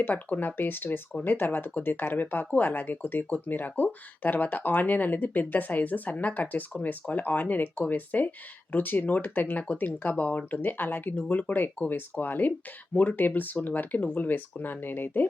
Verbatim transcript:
పట్టుకున్న పేస్ట్ వేసుకోండి. తర్వాత కొద్దిగా కరివేపాకు, అలాగే కొద్దిగా కొత్తిమీరాకు, తర్వాత ఆనియన్ అనేది పెద్ద సైజు సన్నగా కట్ చేసుకొని వేసుకోవాలి. ఆనియన్ ఎక్కువ వేస్తే రుచి నోటికి తగిలిన కొద్దీ ఇంకా బాగుంటుంది. అలాగే నువ్వులు కూడా ఎక్కువ వేసుకోవాలి. మూడు టేబుల్ స్పూన్ వరకు నువ్వులు వేసుకున్నాను నేనైతే.